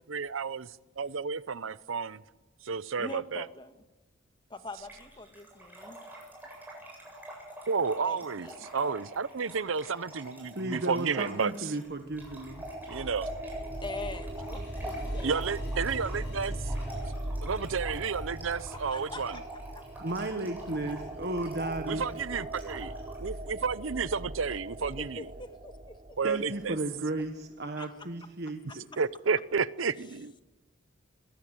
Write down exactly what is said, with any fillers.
Wait, I was I was away from my phone, so sorry no about problem. that. Papa, but you forgive me. Oh, always, always. I don't even think there was something to be, be forgiven, but to be forgiven. You know. Uh, your late, is it your lateness? Is it your lateness or which one? My lateness. Oh, Dad. We forgive you, Perry. We, we forgive you, Secretary. We forgive you. For Thank your you for the grace. I appreciate it.